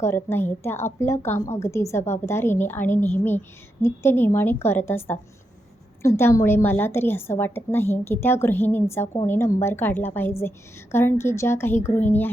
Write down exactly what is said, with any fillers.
करत नाही, त्या आपलं काम अगदी जबाबदारीने आणि नेहमी नित्यनेमाने करत असतात. त्यामुळे मला तरी असं वाटत नाही की त्या गृहिणींचा कोणी नंबर काढला पाहिजे, कारण की ज्या काही गृहिणी आहेत